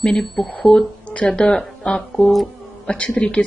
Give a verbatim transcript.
मैंने बहुत ज़्यादा आपको अच्छे तरीके